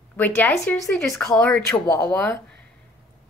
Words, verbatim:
Wait, did I seriously just call her Chihuahua?